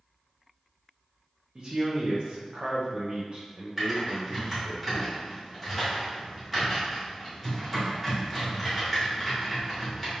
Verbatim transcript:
Eteonius carved the meat and gave them each their food.